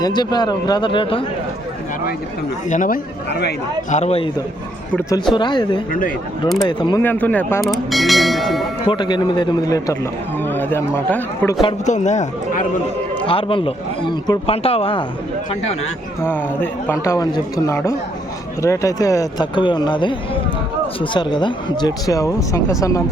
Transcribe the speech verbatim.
ఏం చెప్పారు brother rate? ఎనభై అరవై ఐదు. ఇప్పుడు తులసూరా ఇది రెండు అయితే ముందు ఎంత ఉన్నాయి పాలు? పూటకి ఎనిమిది ఎనిమిది లీటర్లు అదే అనమాట. ఇప్పుడు కడుపుతుందా? ఆరు బండ్లు. ఇప్పుడు పంటావా? అదే పంటావా అని చెప్తున్నాడు. రేట్ అయితే తక్కువే ఉన్నది, చూసారు కదా. జెర్సీ ఆవు సంకసన్న